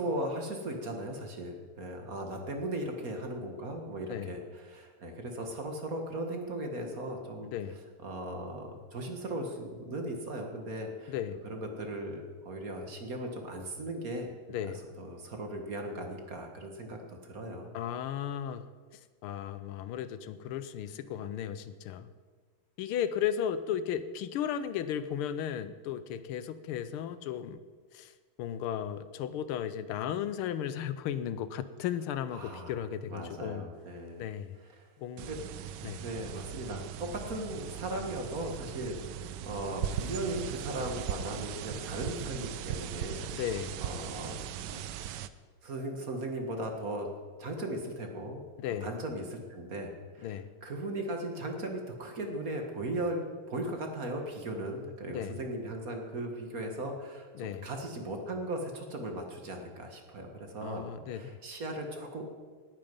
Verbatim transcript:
하실 수 있잖아요, 사실. 예, 아, 나 때문에 이렇게 하는 건가? 뭐 이렇게. 네. 네, 그래서 서로 서로 그런 행동에 대해서 좀 네. 어, 조심스러울 수는 있어요. 근데 네. 그런 것들을 오히려 신경을 좀 안 쓰는 게 네. 또 서로를 위하는 거 아닐까 그런 생각도 들어요. 아, 아, 뭐 아무래도 좀 그럴 수는 있을 것 같네요, 진짜. 이게 그래서 또 이렇게 비교라는 게 늘 보면은 또 이렇게 계속해서 좀 뭔가 저보다 이제 나은 삶을 살고 있는 것 같은 사람하고 비교를 하게 아, 돼가지고 맞아요. 네. 네. 뭔가 네. 네, 맞습니다. 똑같은 사람이어도 사실 어, 분명히 그 사람과 나는 그냥 다른 사람이기 때문에 네. 어, 선생, 선생님보다 더 장점이 있을 테고 네. 단점이 있을 텐데 네. 그분이 가진 장점이 더 크게 눈에 보여, 보일 것 같아요, 비교는. 그러니까 네. 선생님이 항상 그 비교에서 좀 네. 가지지 못한 것에 초점을 맞추지 않을까 싶어요. 그래서 아, 네. 시야를 조금